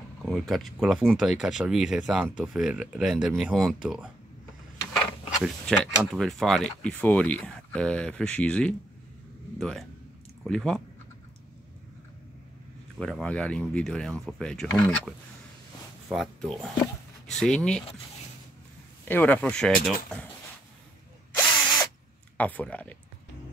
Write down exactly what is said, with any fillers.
con, il con la punta del cacciavite, tanto per rendermi conto, per, cioè tanto per fare i fori eh, precisi. Dov'è? Quelli qua. Ora magari in video è un po' peggio. Comunque ho fatto i segni e ora procedo a forare.